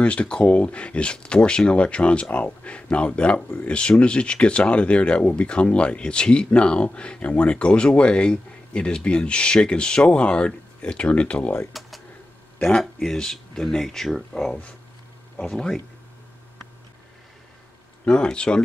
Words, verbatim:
is the cold is forcing electrons out. Now that as soon as it gets out of there, that will become light. It's heat now, and when it goes away, it is being shaken so hard it turned into light. That is the nature of of light. All right, so I'm